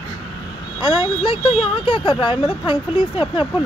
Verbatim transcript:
and I was like तो यहाँ क्या कर रहा है, मतलब थैंकफुली उसने अपने आप को